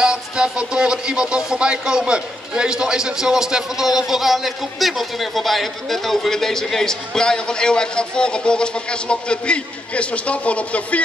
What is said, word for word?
Gaat Stef van Doorn iemand nog voorbij komen? Meestal is het zo, als Stef van Doorn vooraan ligt, komt niemand er meer voorbij. Je hebt het net over in deze race. Brian van Ewijk gaat volgen, Boris van Kessel op de drie, Chris Verstappen op de vier.